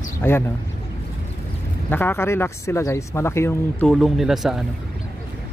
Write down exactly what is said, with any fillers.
Ayan oh. Nakaka-relax sila guys. Malaki yung tulong nila sa ano